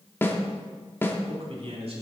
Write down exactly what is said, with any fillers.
Ook beginnen ze